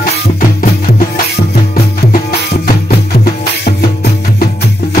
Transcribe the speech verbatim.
(no speech)